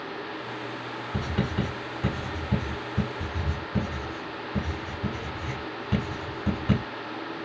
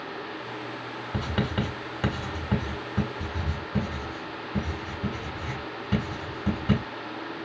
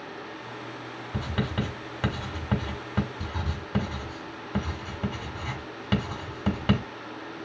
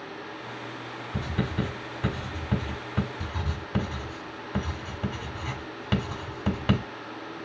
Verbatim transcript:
(no speech)